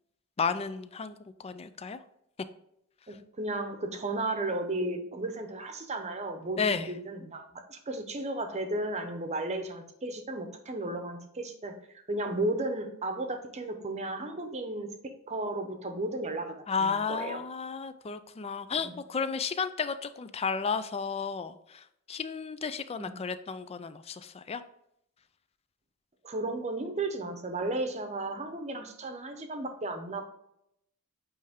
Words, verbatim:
많은 항공권일까요? 어 그냥 그 전화를 어디 고객센터에 하시잖아요. 뭔 네. 일이든 막 아 티켓이 취소가 되든 아니면 뭐 말레이시아 티켓이든 뭐 푸켓 놀러 가는 티켓이든 그냥 모든 아고다 티켓을 구매한 한국인 스피커로부터 모든 연락이 다 닿는 거예요. 아 그렇구나. 어 음. 그러면 시간대가 쪼끔 달라서 힘드시거나 그랬던 거는 없었어요? 그런 건 힘들진 않았어요. 말레이시아가 한국이랑 시차는 한 시간밖에 안 나